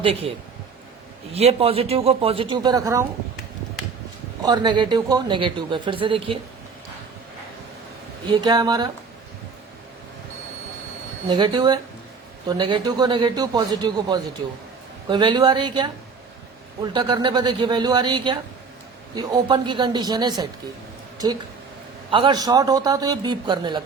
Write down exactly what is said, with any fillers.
देखिए ये पॉजिटिव को पॉजिटिव पे रख रहा हूं और नेगेटिव को नेगेटिव पे। फिर से देखिए ये क्या है हमारा नेगेटिव है, तो नेगेटिव को नेगेटिव, पॉजिटिव को पॉजिटिव। कोई वैल्यू आ रही है क्या? उल्टा करने पे देखिए वैल्यू आ रही है क्या? ये ओपन की कंडीशन है सेट की, ठीक। अगर शॉर्ट होता तो ये बीप करने लगता।